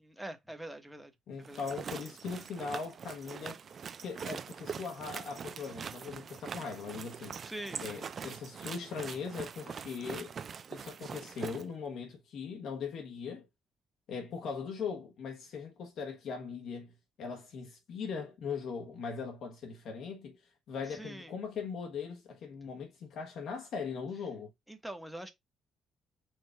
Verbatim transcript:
É, é verdade, é verdade. Então, é verdade. Por isso que no final, pra mim, é porque, é porque sua a pessoa não vai pensar com raiva, mas assim. Sim. É, essa sua estranheza é porque isso aconteceu num momento que não deveria, é, por causa do jogo. Mas se a gente considera que a mídia ela se inspira no jogo, mas ela pode ser diferente, vai depender Sim. de como aquele modelo, aquele momento se encaixa na série, não no jogo. Então, mas eu acho